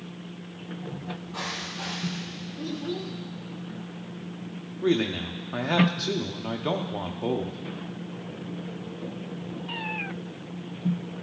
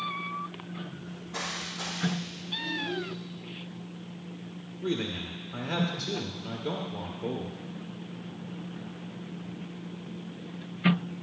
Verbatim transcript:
Really now, I have two, and I don't want both.